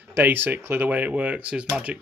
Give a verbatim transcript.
basically the way it works is magic